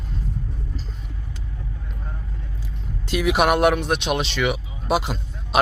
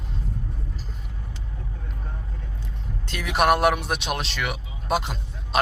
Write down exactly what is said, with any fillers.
T V kanallarımızda çalışıyor. Bakın.